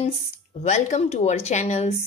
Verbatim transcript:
Welcome to our channel